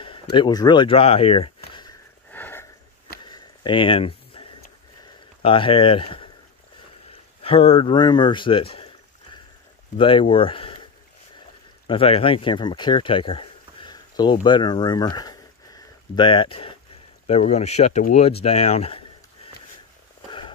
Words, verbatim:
it was really dry here. And I had heard rumors that they were, in fact, I think it came from a caretaker. It's a little better than a rumor, that they were going to shut the woods down